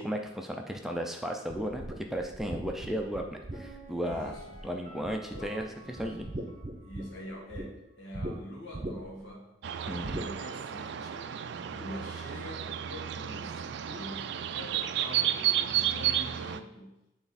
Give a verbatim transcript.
como é que funciona a questão das fases da Lua, né? Porque parece que tem Lua cheia, Lua, né? Lua, Lua minguante, tem essa questão de... Isso aí é, é a Lua nova, hum. Lua cheia,